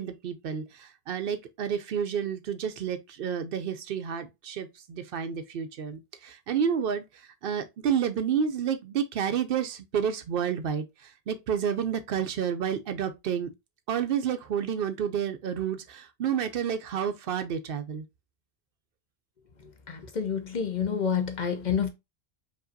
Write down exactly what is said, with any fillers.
the people, uh, like a refusal to just let uh, the history hardships define the future. And you know what? Uh, the Lebanese, like, they carry their spirits worldwide, like preserving the culture while adopting, always like holding on to their uh, roots, no matter like how far they travel. Absolutely. You know what? I end of